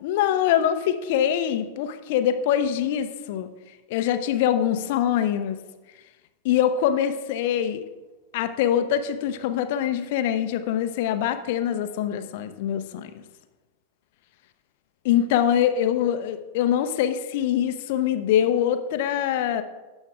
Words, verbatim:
Não, eu não fiquei, porque depois disso eu já tive alguns sonhos e eu comecei a ter outra atitude completamente diferente. Eu comecei a bater nas assombrações dos meus sonhos. Então eu, eu, eu não sei se isso me deu outra.